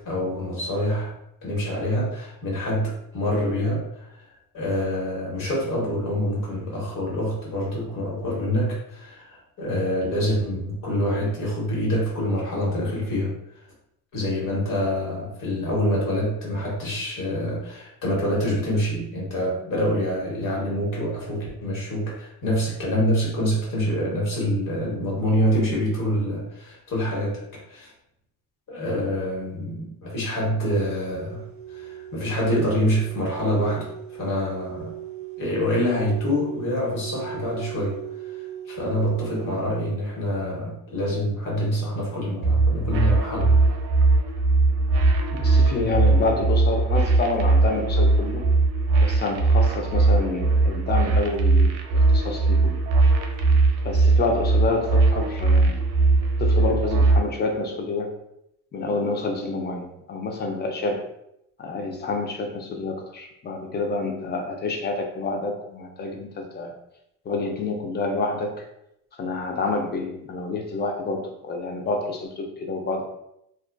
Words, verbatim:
أو نصايح نمشي عليها من حد مَر بيها، آآ مش شرط الأب والأم، ممكن الأخ والأخت برضه يكونوا أكبر منّك، آآ لازم كل واحد ياخد بإيدك في كل مرحلة أنت داخل فيها، زي ما أنت في ال أول ما اتولدت ما حدّش أنت ما اتولدتش بتمشي، أنت بدأوا ي يعلّموك، يوقّفوك، يمشّوك، نفس الكلام، نفس الconcept هتمشي نفس ال المضمون يعني هتمشي بيه طول طول حياتك. آمم ما فيش حد ما فيش حد يقدر يمشي في مرحلة لوحده، فأنا آآ وإلا هيتوه ويعرف الصح بعد شوية، فأنا باتّفق مع رأيي إن إحنا لازم حد ينصحنا في كل مر كل مرحلة. بس في يعني بعض الأسر غصب طبعًا عن الدعم الأسري كله، بس يعني بتخصص مثلًا الدعم الأول اختصاص ليه هو، بس في بعض الأسر بقى بتفكر الطفل برضه لازم يتحمل شوية مسؤولية من أول ما يوصل لسن معين، أو مثلًا بقى شاب هيتحمل شوية مسؤولية أكتر، بعد كده بقى أنت هتعيش حياتك لوحدك ومحتاج إن أنت ت تواجه الدنيا كلها لوحدك، فأنا هادعمك بإيه؟ ما أنا واجهت لوحدي برضه، يعني بعض الأسر بتقول كده وبعض